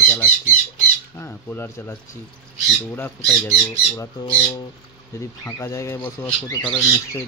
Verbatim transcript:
চালাচ্ছি, হ্যাঁ পোলার চালাচ্ছি, কিন্তু ওরা কোথায় যাবে? ওরা তো যদি ফাঁকা জায়গায় বসবাস করতো তাহলে নিশ্চয়ই